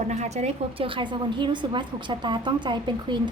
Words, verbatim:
นะคะจะได้พบเจอใครสักคนที่รู้สึกว่าถูกชะตาต้องใจเป็นควีน